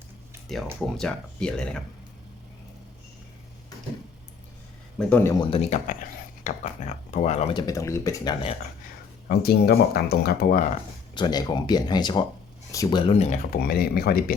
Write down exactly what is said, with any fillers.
เดี๋ยวผมจะเปลี่ยนเลยนะครับเบื้องต้นเดี๋ยวหมุนตัวนี้กลับไปกลับก่อนนะครับเพราะว่าเราไม่จำเป็นต้องรื้อไปถึงด้านไหนจริงก็บอกตามตรงครับเพราะว่าส่วนใหญ่ผมเปลี่ยนให้เฉพาะคิวเบิร์นรุ่นหนึ่งนะครับผมไม่ได้ไม่ค่อยได้เปลี่ยน